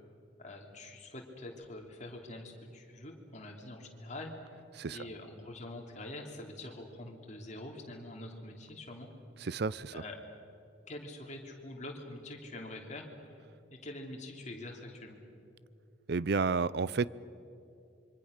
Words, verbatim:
Heu, tu souhaites peut-être, heu, faire au final ce que tu veux dans la vie en général C'est ça. et heu, un revirement de carrière, ça veut dire reprendre de zéro finalement un autre métier sûrement. C'est ça, c'est ça. Heu, quel serait du coup l'autre métier que tu aimerais faire et quel est le métier que tu exerces actuellement? Et bien, en fait